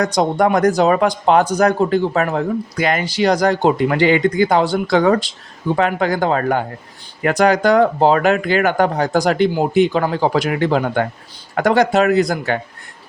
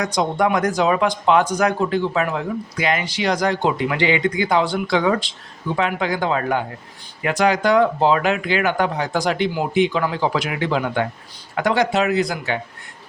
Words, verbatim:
चौदामध्ये जवळपास पाच हजार कोटी रुपयांवरून त्र्याऐंशी हजार कोटी म्हणजे एटी थ्री थाउजंड करोड्स रुपयांपर्यंत वाढला आहे. याचा अर्थ बॉर्डर ट्रेड आता भारतासाठी मोठी इकॉनॉमिक ऑपॉर्च्युनिटी बनत आहे. आता बघा थर्ड रिझन काय,